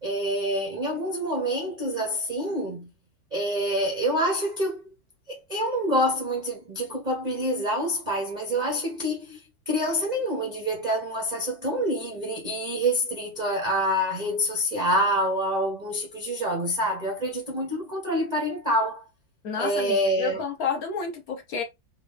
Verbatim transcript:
É, em alguns momentos assim, é, eu acho que eu, eu não gosto muito de culpabilizar os pais, mas eu acho que criança nenhuma devia ter um acesso tão livre e restrito à, à rede social, a alguns tipos de jogos, sabe? Eu acredito muito no controle parental. Nossa, amiga, eu É, concordo muito, porque